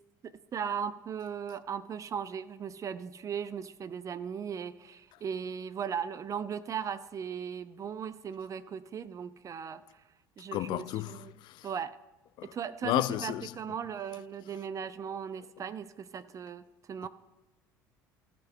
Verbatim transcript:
Ça a un peu, un peu changé. Je me suis habituée, je me suis fait des amis et, et voilà, l'Angleterre a ses bons et ses mauvais côtés, donc euh, je, Comme je me partout. suis... Ouais. Et toi, toi, Non, ça s'est c'est, c'est- passé c'est- comment le, le déménagement en Espagne? Est-ce que ça te, te manque?